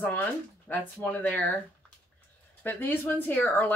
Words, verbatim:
on. That's one of their, but these ones here are like